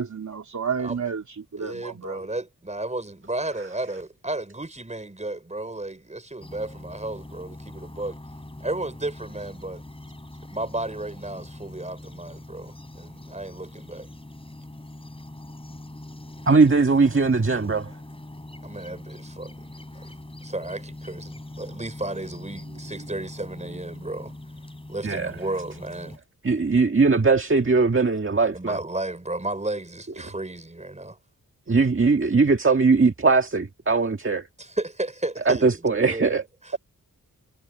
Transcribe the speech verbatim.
No, so I ain't I'm, mad at you for that, yeah, one, bro. That nah, that wasn't. Bro, I had a, I had a, I had a Gucci Mane gut, bro. Like that shit was bad for my health, bro. To keep it a buck. Everyone's different, man, but my body right now is fully optimized, bro. And I ain't looking back. How many days a week you in the gym, bro? I'm in that bitch, fucking. Like, sorry, I keep cursing. But at least five days a week, six thirty, seven a.m., bro. Lifting yeah. the world, man. You, you, you're in the best shape you've ever been in your life, in man. My life, bro. My legs is crazy right now. You you you could tell me you eat plastic. I wouldn't care at this point.